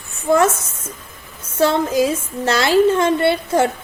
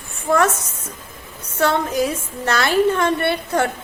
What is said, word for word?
First sum is nine hundred thirty